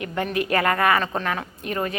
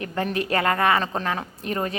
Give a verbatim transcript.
ఇబ్బంది ఎలాగా అనుకున్నాను. ఈరోజే